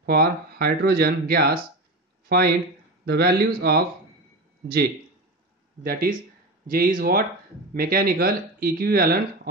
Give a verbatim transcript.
For hydrogen gas, find the values of J. That is, J is what? Mechanical equivalent